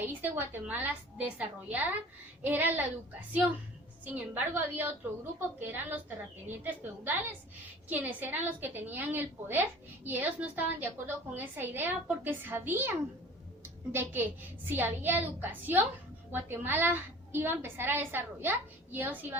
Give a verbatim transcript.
país de Guatemala desarrollada era la educación. Sin embargo, había otro grupo que eran los terratenientes feudales, quienes eran los que tenían el poder, y ellos no estaban de acuerdo con esa idea porque sabían de que si había educación, Guatemala iba a empezar a desarrollar y ellos iban